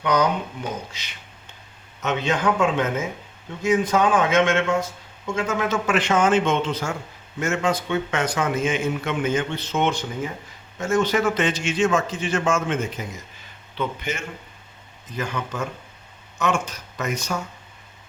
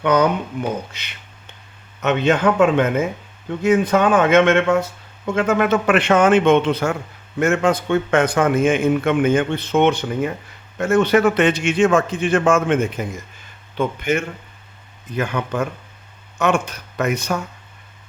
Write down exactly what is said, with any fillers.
काम मोक्ष। अब यहाँ पर मैंने, क्योंकि इंसान आ गया मेरे पास, वो कहता मैं तो परेशान ही बहुत हूँ सर, मेरे पास कोई पैसा नहीं है, इनकम नहीं है, कोई सोर्स नहीं है, पहले उसे तो तेज कीजिए, बाकी चीज़ें बाद में देखेंगे। तो फिर यहाँ पर अर्थ पैसा